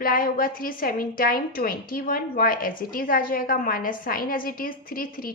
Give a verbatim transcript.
multiply होगा three seven time twenty one, Y as it is आ जाएगा minus sign as it is three three